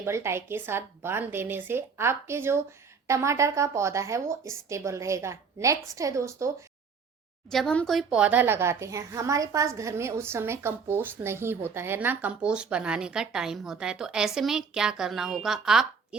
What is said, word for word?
Table tie के साथ बांध देने से आपके जो टमाटर का पौधा है वो स्टेबल रहेगा। नेक्स्ट है दोस्तों, जब हम कोई पौधा लगाते हैं, हमारे पास घर में उस समय कंपोस्ट नहीं होता है, ना कंपोस्ट बनाने का टाइम होता है, तो ऐसे में क्या करना होगा, आप